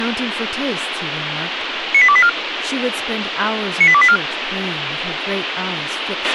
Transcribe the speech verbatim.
counting for tastes, he remarked. She would spend hours in the church praying with her great eyes fixed